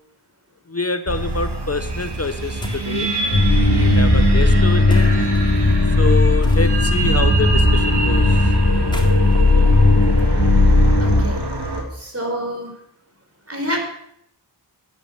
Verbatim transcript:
We are talking about personal choices today, and we have a guest over here. So let's see how the discussion goes. Okay. So I have